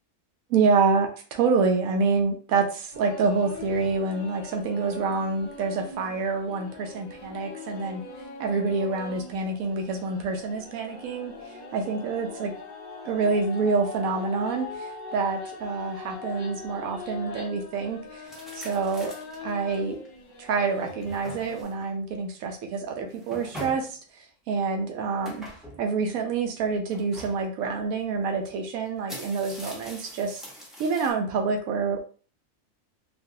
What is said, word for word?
Yeah, totally. I mean, that's like the whole theory when like something goes wrong, there's a fire, one person panics, and then everybody around is panicking because one person is panicking. I think that it's like a really real phenomenon that uh, happens more often than we think. So I try to recognize it when I'm getting stressed because other people are stressed. And um, I've recently started to do some like grounding or meditation, like in those moments, just even out in public where